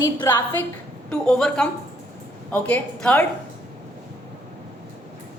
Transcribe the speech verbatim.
need traffic to overcome. Okay. Third,